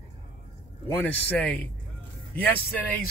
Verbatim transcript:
want to say yesterday's